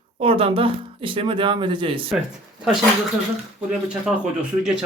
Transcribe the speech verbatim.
Oradan da işleme devam edeceğiz. Evet. Taşımızı kırdık. Buraya bir çatal koyduk. Süzgeç